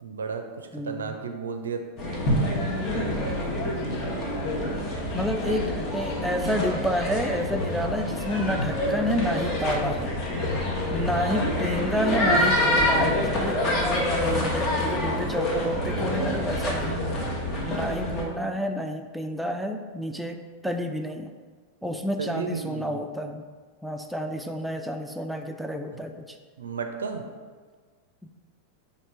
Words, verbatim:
बड़ा कुछ हम्म। खतरनाक ही बोल दिया। मतलब एक, एक ऐसा डिब्बा है, ऐसा निराला है जिसमें ना ढक्कन है ना ही ताला है, ना ही पेंदा है ना ही कोना है। डिब्बे चौकों पे कोने वाले वैसा नहीं, ना ही कोना है ना ही पेंदा है, नीचे तली भी नहीं, और उसमें तली चांदी भी सोना नहीं। होता है। हाँ, चांदी सोना या चांदी सोना की तरह होता है कुछ। मटका।